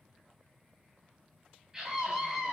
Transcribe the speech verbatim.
(no speech)